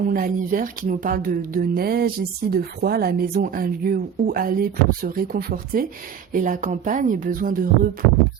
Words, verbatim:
On a l'hiver qui nous parle de, de neige, ici de froid, la maison un lieu où aller pour se réconforter, et la campagne, besoin de repos,